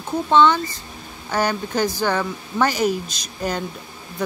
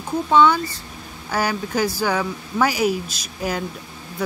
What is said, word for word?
coupons, and because um, my age and